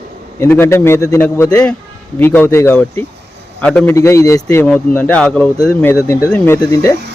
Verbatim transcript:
ఎందుకంటే మేత తినకపోతే వీక్ అవుతాయి కాబట్టి ఆటోమేటిక్గా ఇది వేస్తే ఏమవుతుందంటే ఆకలి అవుతుంది, మేత తింటుంది. మేత తింటే